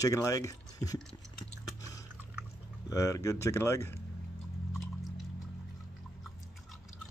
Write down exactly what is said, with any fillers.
chicken leg. That a good chicken leg?